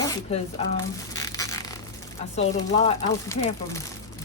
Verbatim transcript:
because um, I sold a lot. I was preparing for